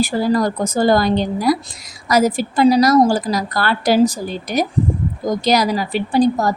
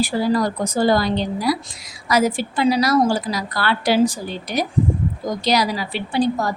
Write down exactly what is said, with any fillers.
மீஷோவில் நான் ஒரு கொசோவில் வாங்கியிருந்தேன். அதை ஃபிட் பண்ணேன்னா உங்களுக்கு நான் காட்டுறேன்னு சொல்லிவிட்டு ஓகே அதை நான் ஃபிட் பண்ணி பார்த்து